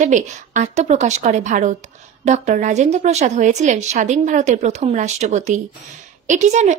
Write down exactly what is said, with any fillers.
হিসেবে আত্মপ্রকাশ করে ভারত। ডক্টর রাজেন্দ্র প্রসাদ হয়েছিলেন স্বাধীন ভারতের প্রথম রাষ্ট্রপতি। এটি যেন